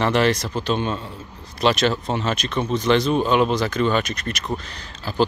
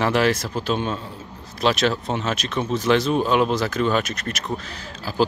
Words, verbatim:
Nadáje sa potom tlačia von háčikom, buď zlezú, alebo zakryjú háčik špičku a potom